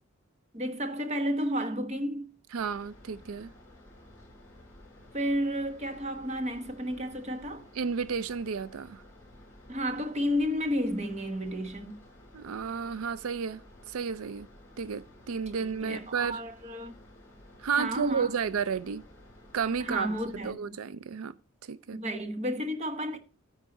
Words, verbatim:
देख, सबसे पहले तो हॉल बुकिंग। हाँ ठीक है। फिर क्या था अपना नेक्स्ट, अपने क्या सोचा था? इनविटेशन दिया था। हाँ, तो तीन दिन में भेज देंगे इनविटेशन। आ, हाँ सही है, सही है, सही है। ठीक है, तीन दिन ठीक है। में पर। और हाँ हाँ, जो हाँ, हो जाएगा रेडी। कम ही हाँ, हो कार्ड्स है तो जाएगा। हो जाएंगे, हाँ। ठीक है। वही, वैसे नहीं तो अपन